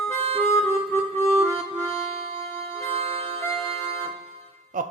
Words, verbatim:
(no speech)